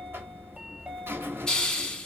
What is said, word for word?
(no speech)